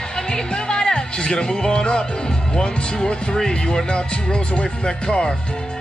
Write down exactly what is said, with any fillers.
Let me move on up. She's gonna move on up. One, two, or three. You are now two rows away from that car.